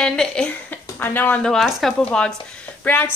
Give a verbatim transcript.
And I know on the last couple vlogs, Brianna